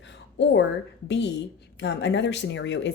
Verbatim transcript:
Or B, um, another scenario is